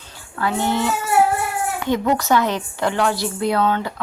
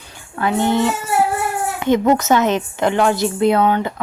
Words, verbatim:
आणि हे बुक्स आहेत लॉजिक बियॉन्ड,